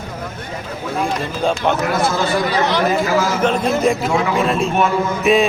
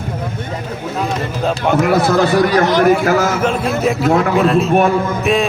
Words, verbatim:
আপনারা সরাসরি আমাদের এই খেলা ফুটবল